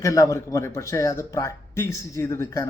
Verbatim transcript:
എല്ലാം ഒരുക്കും പറയും. പക്ഷേ അത് പ്രാക്ടീസ് ചെയ്തെടുക്കാൻ